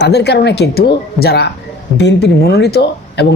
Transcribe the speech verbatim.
তাদের কারণে কিন্তু যারা বিএনপির মনোনীত এবং